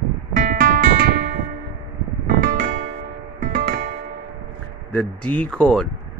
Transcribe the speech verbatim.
The D code